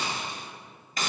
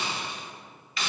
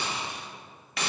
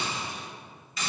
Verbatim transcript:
(no speech)